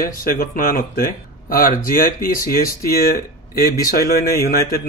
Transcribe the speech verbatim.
সে ঘটনা নতে আর GIP CST এ বিষয় লইনে United